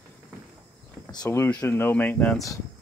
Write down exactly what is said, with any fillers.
solution, no maintenance.